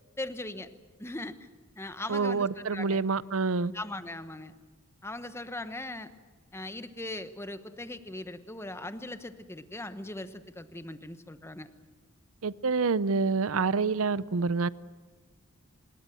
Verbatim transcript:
தெரிஞ்சவைங்க. அ ஓ! அவங்க வந்து ஒருத்தர் சொல்றாங்க. மூலியமா. ஆ. ஆமாங்க, ஆமாங்க. அவங்க சொல்றாங்க, அ இருக்கு. ஒரு குத்தகைக்கு வீடு இருக்கு. ஒரு அஞ்சு லட்சத்துக்கு இருக்கு. அஞ்சு வருஷத்துக்கு அக்ரீமெண்ட்டுன்னு சொல்றாங்க. எத்தன இந்த அறைலாம் இருக்கும் பாருங்க.